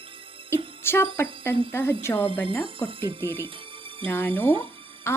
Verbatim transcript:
ಇಚ್ಛಾಪಟ್ಟಂತಹ ಜಾಬನ್ನು ಕೊಟ್ಟಿದ್ದೀರಿ. ನಾನು